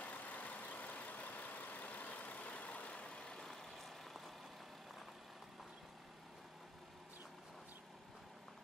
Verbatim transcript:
(no speech)